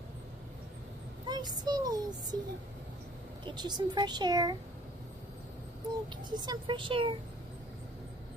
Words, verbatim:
Nice and easy. Get you some fresh air. Yeah, get you some fresh air.